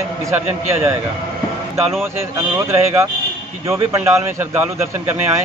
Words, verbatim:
विसर्जन किया जाएगा। श्रद्धालुओं से अनुरोध रहेगा कि जो भी पंडाल में श्रद्धालु दर्शन करने आए